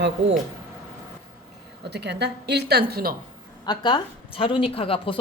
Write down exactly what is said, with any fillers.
하고 어떻게 한다? 일단 분어. 아까 자루니카가 벗어